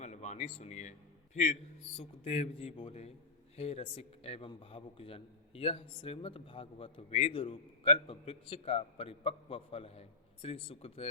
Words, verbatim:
मलवानी सुनिए। फिर सुखदेव जी बोले, हे रसिक एवं भावुक जन, यह श्रीमद् भागवत वेद रूप कल्प वृक्ष का परिपक्व फल है। श्री सुखदेव